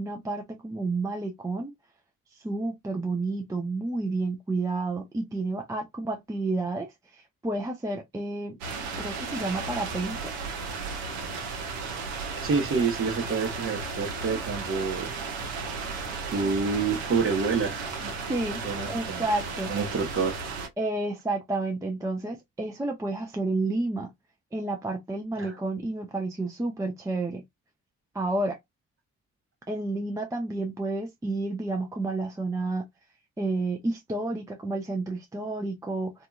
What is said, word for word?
una parte como un malecón súper bonito, muy bien cuidado y tiene ah, como actividades. Puedes hacer, eh, creo que se llama parapente. Sí, sí, sí, se puede hacer fuerte cuando tú sobrevuelas. Sí, exacto. Un instructor. Exactamente, entonces eso lo puedes hacer en Lima, en la parte del malecón y me pareció súper chévere. Ahora, en Lima también puedes ir, digamos, como a la zona eh, histórica, como al centro histórico,